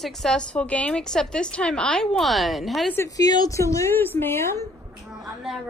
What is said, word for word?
Successful game, except this time I won. How does it feel to lose, ma'am? Uh, I'm never